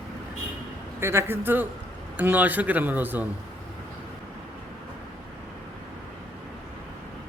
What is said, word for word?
এটা কিন্তু নয়শো গ্রামের ওজন।